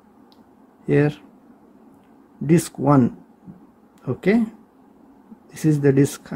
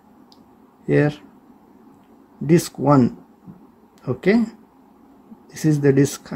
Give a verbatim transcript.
here disk one. Okay, this is the disk